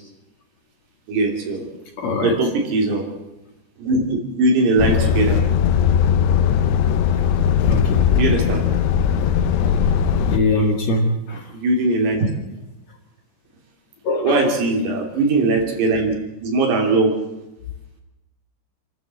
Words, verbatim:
Yeah, so All the right. topic is um build- building a life together. Okay. Do you understand? Yeah, I'm with you. Building a life. What I see is that building a life together is, is more than love.